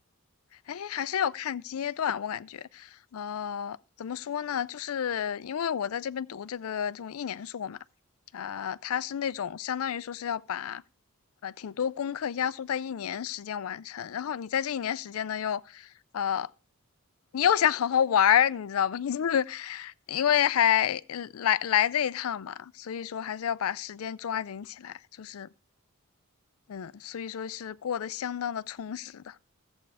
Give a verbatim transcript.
哎，还是要看阶段，我感觉，呃，怎么说呢？就是因为我在这边读这个这种一年硕嘛，呃，它是那种相当于说是要把呃挺多功课压缩在一年时间完成，然后你在这一年时间呢又呃，你又想好好玩儿，你知道吧？你就是因为还呃来来这一趟嘛，所以说还是要把时间抓紧起来，就是嗯，所以说是过得相当的充实的。